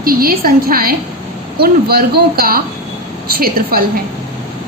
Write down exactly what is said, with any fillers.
कि ये संख्याएं उन वर्गों का क्षेत्रफल हैं।